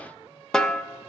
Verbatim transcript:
(no speech)